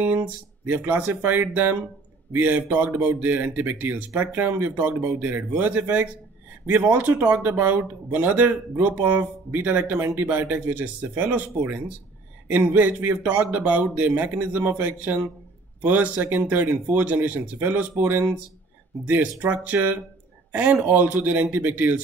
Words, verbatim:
We have classified them. We have talked about their antibacterial spectrum. We have talked about their adverse effects. We have also talked about one other group of beta-lactam antibiotics, which is cephalosporins, in which we have talked about their mechanism of action, first, second, third, and fourth generation cephalosporins, their structure, and also their antibacterial